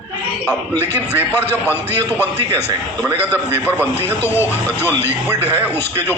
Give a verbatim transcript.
अब लेकिन वेपर जब बनती है तो बनती कैसे है? तो मैंने कहा जब वेपर बनती है तो वो जो लिक्विड है उसके जो